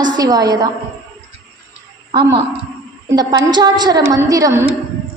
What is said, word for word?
சிவாய தான். ஆமாம், இந்த பஞ்சாட்சர மந்திரம்